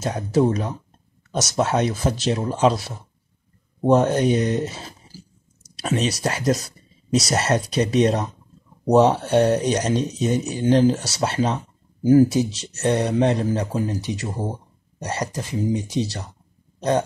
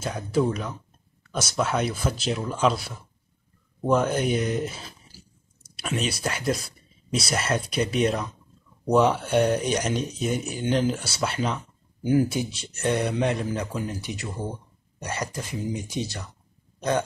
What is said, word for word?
تاع الدولة أصبح يفجر الأرض ويستحدث مساحات كبيرة، ويعني أصبحنا ننتج ما لم نكن ننتجه حتى في النتيجة.